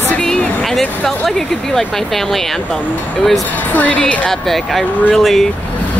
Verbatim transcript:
and it felt like it could be like my family anthem. It was pretty epic. I really